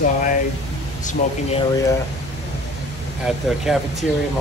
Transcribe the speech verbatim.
Side smoking area at the cafeteria.